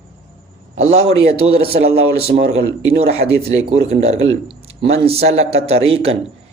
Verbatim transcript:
அல்லாஹுடைய தூதர் ஸல்லல்லாஹு அலைஹி வஸல்லம் அவர்கள் இன்னொரு ஹதீஸிலே கூறுகின்றார்கள், மன் சலக தரீகன்